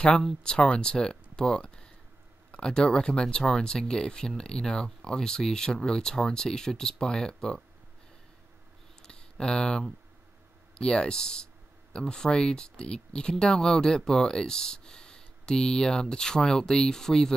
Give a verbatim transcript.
can torrent it, but I don't recommend torrenting it if you you know. Obviously, you shouldn't really torrent it. You should just buy it. But um, yeah, it's. I'm afraid that you, you can download it, but it's the um, the trial, the free version.